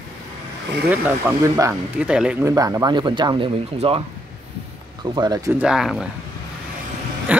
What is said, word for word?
Không biết là còn nguyên bản, cái tỷ lệ nguyên bản là bao nhiêu phần trăm thì mình không rõ. Không phải là chuyên gia mà.